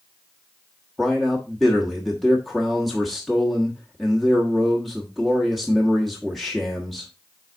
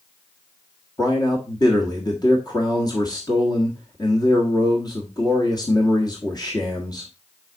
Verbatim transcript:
crying out bitterly that their crowns were stolen and their robes of glorious memories were shams.